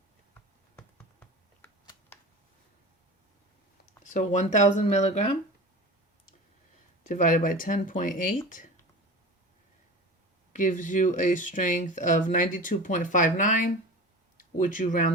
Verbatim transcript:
So one thousand milligram divided by ten point eight gives you a strength of ninety-two point five nine, which you round